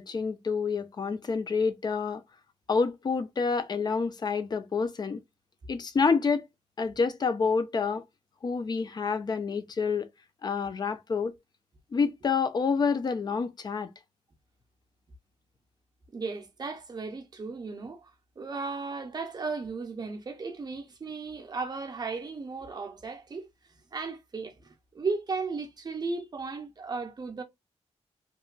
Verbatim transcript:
switching to a concentrate uh, output uh, alongside the person. It's not just uh, just about uh, who we have the natural uh, rapport with uh, over the long chat. Yes, that's very true, you know. Uh, that's a huge benefit. It makes me our hiring more objective and fair. We can literally point uh, to the